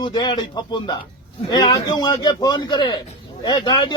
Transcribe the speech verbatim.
दे फपुंदा ए आगे आगे फोन करे ए गाड़ी